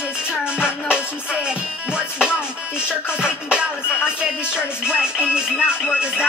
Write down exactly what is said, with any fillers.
His turn my nose, he said, what's wrong? This shirt cost fifty dollars. I said this shirt is wet and it's not worth a dollar.